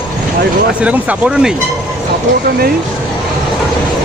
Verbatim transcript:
আর সেরকম সাপোর্টও নেই সাপোর্টও নেই